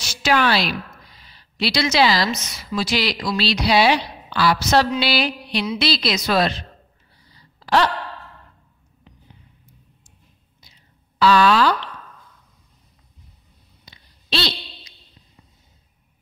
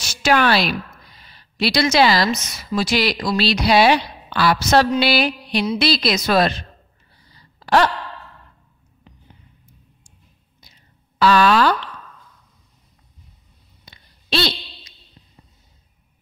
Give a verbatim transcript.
Time. Little champs, मुझे उम्मीद है आप सब ने हिंदी के स्वर अ, आ, ई,